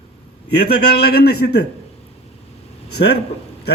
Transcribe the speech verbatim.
हे तर करायला लागेल ना सिद्ध सर.